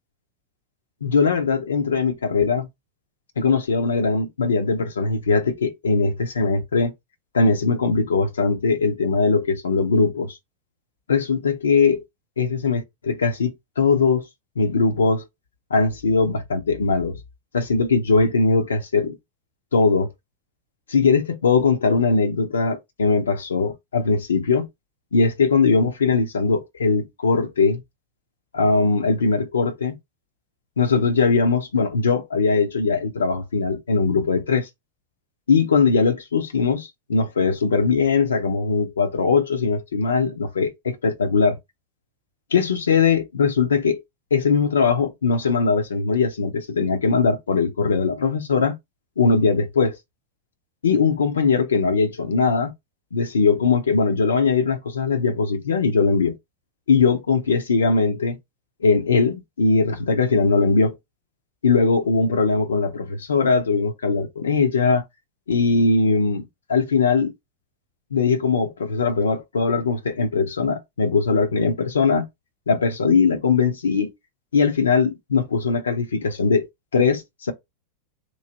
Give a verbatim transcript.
Yo la verdad, dentro de mi carrera, he conocido a una gran variedad de personas y fíjate que en este semestre también se me complicó bastante el tema de lo que son los grupos. Resulta que este semestre casi todos mis grupos han sido bastante malos. O sea, siento que yo he tenido que hacer todo. Si quieres te puedo contar una anécdota que me pasó al principio, y es que cuando íbamos finalizando el corte, am, el primer corte, nosotros ya habíamos, bueno, yo había hecho ya el trabajo final en un grupo de tres. Y cuando ya lo expusimos, nos fue súper bien, sacamos un cuatro ocho si no estoy mal, nos fue espectacular. ¿Qué sucede? Resulta que ese mismo trabajo no se mandaba ese mismo día, sino que se tenía que mandar por el correo de la profesora unos días después. Y un compañero que no había hecho nada decidió como que, bueno, yo le voy a añadir unas cosas a las diapositivas y yo lo envío. Y yo confié ciegamente en él y resulta que al final no lo envió. Y luego hubo un problema con la profesora, tuvimos que hablar con ella y mm, al final le dije como, profesora, ¿puedo, puedo hablar con usted en persona? Me puse a hablar con ella en persona, la persuadí, la convencí y al final nos puso una calificación de tres